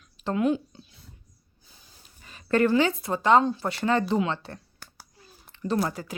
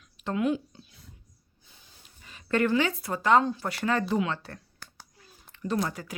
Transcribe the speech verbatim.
Тому керівництво там починає думати. Думати трішки.